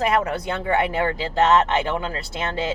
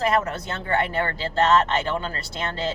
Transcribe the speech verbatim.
I had when I was younger. I never did that. I don't understand it.